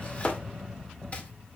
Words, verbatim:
(no speech)